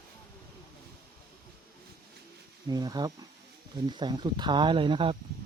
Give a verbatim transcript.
นี่นะครับเป็นแสงสุดท้ายเลยนะครับ